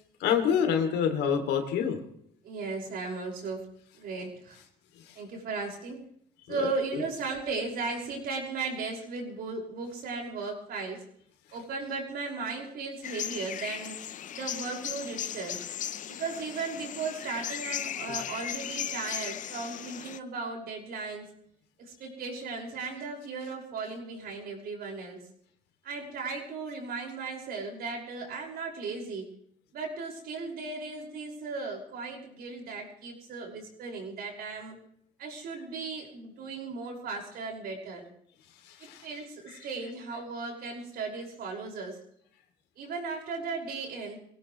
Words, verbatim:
I'm good, I'm good. How about you? Yes, I'm also great. Thank you for asking. So, you know, Okay. some days I sit at my desk with bo- books and work files open, but my mind feels heavier than the workload itself. Because even before starting, I'm uh, already tired from thinking about deadlines, expectations, and the fear of falling behind everyone else. I try to remind myself that uh, I'm not lazy, but uh, still there is this uh, quiet guilt that keeps uh, whispering that I'm I should be doing more faster and better. It feels strange how work and studies follows us even after the day ends.